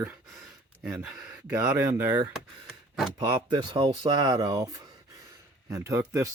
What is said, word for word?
and got in there and popped this whole side off and took this